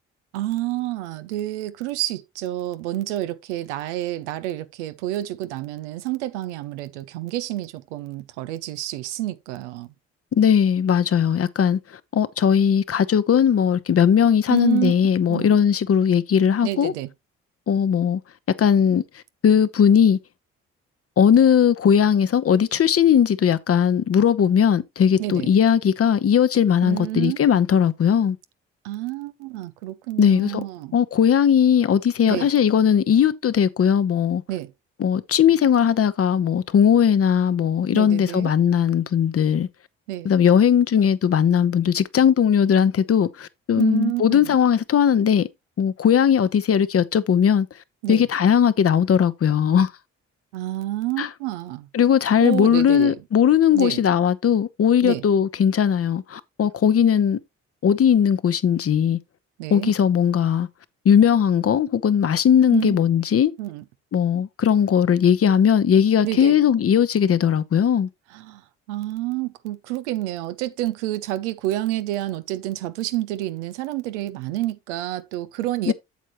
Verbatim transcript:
아 네. 그럴 수 있죠. 먼저 이렇게 나의 나를 이렇게 보여주고 나면은 상대방이 아무래도 경계심이 쪼끔 덜해질 수 있으니까요. 네 맞아요. 약간 "어 저희 가족은 뭐 이렇게 몇 명이 음. 사는데." 뭐 이런 식으로 얘기를 하고 네네네. 어 뭐 약간 그분이 어느 고향에서 어디 출신인지도 약간 물어보면 되게 또 네네. 이야기가 이어질 만한 것들이 꽤 음. 많더라고요. 아 네. 그래서 그렇군요. "어 고향이 어디세요?" 네. 사실 이거는 이웃도 되고요. 뭐 네. 뭐 취미 생활하다가 뭐 동호회나 뭐 이런 데서 네네네. 만난 분들 네. 그다음에 여행 중에도 만난 분들 직장 동료들한테도 좀 모든 음. 상황에서 통하는데 뭐 "고향이 어디세요?" 이렇게 여쭤보면 되게 네. 다양하게 나오더라고요. 아. 그리고 잘 어 모르 네네네. 모르는 곳이 네. 나와도 오히려 네. 또 괜찮아요. 어 거기는 어디 있는 곳인지 네. 거기서 뭔가 유명한 거 혹은 맛있는 게 음. 뭔지 음. 뭐 그런 거를 얘기하면 얘기가 네네. 계속 이어지게 되더라고요. 아 그 그러겠네요. 어쨌든 그 자기 고향에 대한 어쨌든 자부심들이 있는 사람들이 많으니까 또 그런 네. 이야